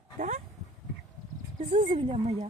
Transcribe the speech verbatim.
Да? Зозуля моя.